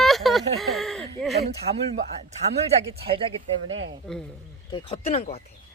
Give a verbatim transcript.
저는 잠을 잠을 자기 잘 자기 때문에 음. 되게 거뜬한 것 같아요.